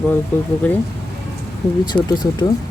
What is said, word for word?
গল্প করে খুবই ছোট ছোট।